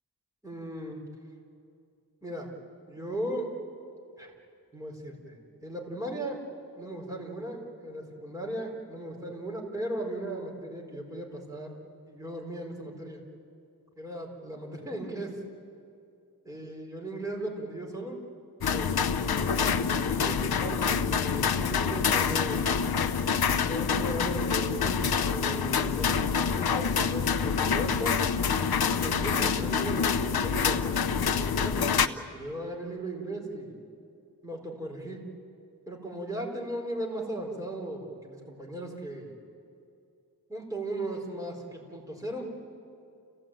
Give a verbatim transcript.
Mm, mira, yo, ¿cómo decirte? En la primaria no me gustaba ninguna, en la secundaria no me gustaba ninguna, pero había una materia que yo podía pasar y yo dormía en esa materia, que era la materia de inglés. Eh, yo el inglés lo aprendí yo solo. Eh, yo soy hispano y el inglés eh, fue mi primera lengua que, que aprendí. Entonces, desde chico, desde chico aprendí inglés porque mi inglés era básico, pero yo agarré el libro de inglés y me autocorregí. Pero como ya tenía un nivel más avanzado que mis compañeros, que punto uno es más que el punto cero,